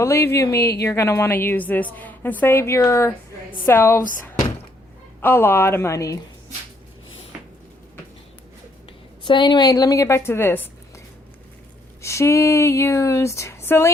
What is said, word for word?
Believe you me, you're going to want to use this and save yourselves a lot of money. So anyway, let me get back to this. She used Celine.